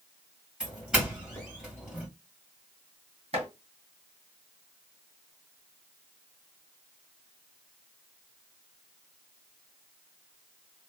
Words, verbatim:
(no speech)